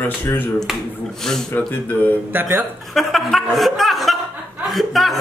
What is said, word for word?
Monsieur, je vous, vous pouvez me traiter de... Tapette.